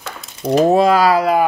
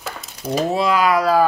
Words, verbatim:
Voilà.